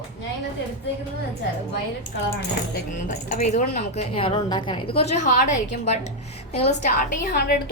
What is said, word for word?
ഞാൻ ഇതിനകത്ത് എടുത്തേക്കുന്നത് വെച്ചാൽ വയലറ്റ് കളറാണ് എടുത്തേക്കുന്നത്. അപ്പോൾ ഇതുകൊണ്ട് നമുക്ക് ഞങ്ങൾ ഉണ്ടാക്കാനാണ്. ഇത് കുറച്ച് ഹാർഡായിരിക്കും, ബട്ട് നിങ്ങൾ സ്റ്റാർട്ടിങ് ഹാർഡ് എടുത്ത്